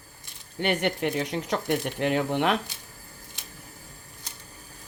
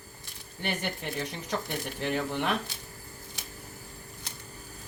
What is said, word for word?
Lezzet veriyor çünkü çok lezzet veriyor buna.